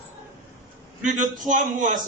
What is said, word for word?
Plus de trois mois